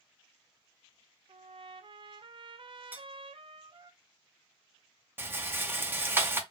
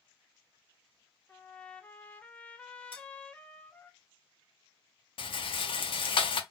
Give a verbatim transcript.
(no speech)